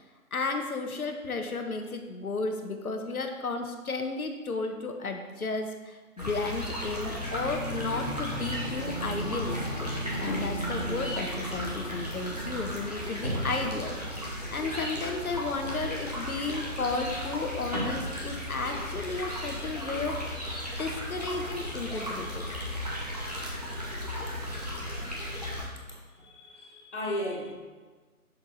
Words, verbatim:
And social pressure makes it worse because we are constantly told to adjust, blend in, or not to be too idealistic. And that's the word that society sometimes uses, to be ideal. And sometimes I wonder if being called too honest is actually a subtle way of discouraging integrity. I agree.